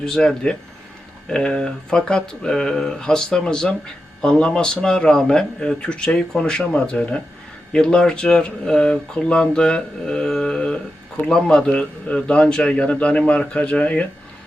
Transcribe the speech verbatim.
Güzeldi. E, fakat e, hastamızın anlamasına rağmen e, Türkçeyi konuşamadığını, yıllarca e, kullandığı, e, kullanmadığı e, Danca yani Danimarkacayı